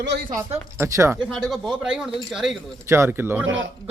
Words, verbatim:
Kilo ਹੀ ਸੱਤ। ਅੱਛਾ ਇਹ ਸਾਡੇ ਕੋਲ ਬਹੁਤ ਪ੍ਰਾਈ ਹੁਣ ਤੁਸੀਂ ਚਾਰ ਹੀ ਕਿਲੋ ਚਾਰ ਕਿਲੋ